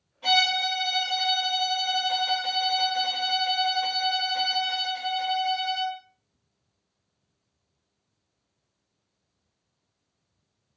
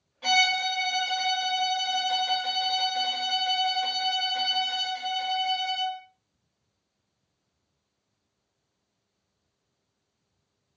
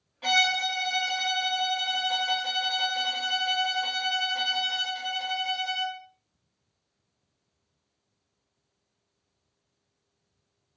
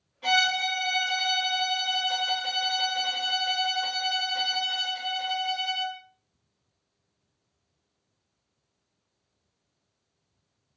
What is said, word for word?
(no speech)